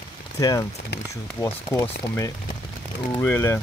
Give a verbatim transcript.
tent, which was caused for me really